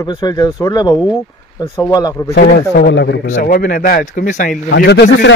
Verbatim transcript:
रुपये सोडलं भाऊ, पण सव्वा लाख रुपये सव्वा लाख रुपये सव्वा बी नाही, दहा कमी सांगितलं.